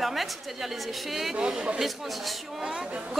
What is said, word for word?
permettre, c'est-à-dire les effets, les transitions,